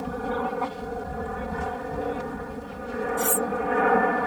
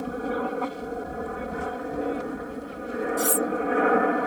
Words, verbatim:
(no speech)